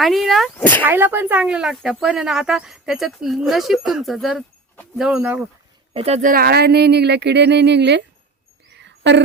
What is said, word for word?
आणि ना खायला पण चांगलं लागतं, पण ना आता त्याच्यात नशीब तुमचं जर जळून दाखव याच्यात जर आळा नाही निघल्या, किडे नाही निघले